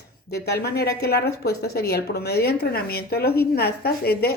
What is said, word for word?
De tal manera que la respuesta sería el promedio de entrenamiento de los gimnastas es de